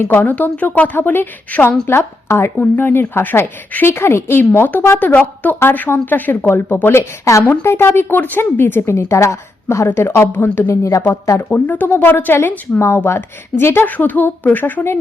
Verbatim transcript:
গণতন্ত্র কথা বলে সংলাপ আর উন্নয়নের ভাষায়, সেখানে এই মতবাদ রক্ত আর সন্ত্রাসের গল্প বলে, এমনটাই দাবি করছেন বিজেপি নেতারা। ভারতের অভ্যন্তরীণ নিরাপত্তার অন্যতম বড় চ্যালেঞ্জ মাওবাদ, যেটা শুধু প্রশাসনের